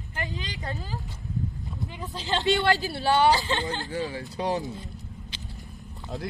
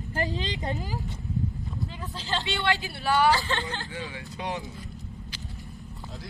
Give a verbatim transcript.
Kahikan. Hindi ko saya. B Y din nula. B Y din nula. Chon. Adi